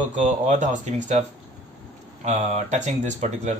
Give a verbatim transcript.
or the housekeeping stuff uh, touching this particular